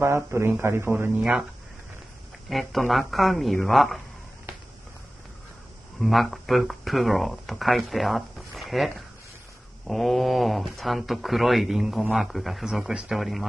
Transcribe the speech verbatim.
パイナップルインカリフォルニア。えっと、中身は MacBook Pro と書いてあって、おー、ちゃんと黒いリンゴマークが付属しております。